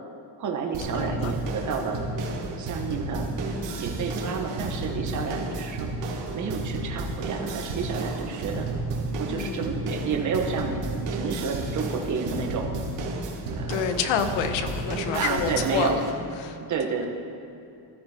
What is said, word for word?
后来李小冉也得到了相应的，也被抓了，但是李小冉就是说没有去忏悔啊，但是李小冉就觉得我就是这么也也没有像平时中国电影的那种对忏悔什么的是吧？对，没有，对对。